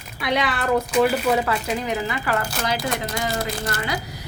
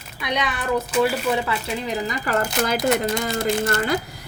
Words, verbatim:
നല്ല ആ rose gold പോലെ പാറ്റേണിൽ വരുന്ന കളർഫുള്ളായിട്ട് വരുന്ന റിങ്ങാണ്.